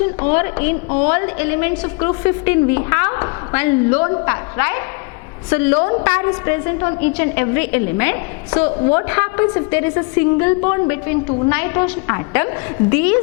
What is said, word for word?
or in all the elements of group fifteen we have one lone pair, right? So lone pair is present on each and every element. So what happens if there is a single bond between two nitrogen atoms? These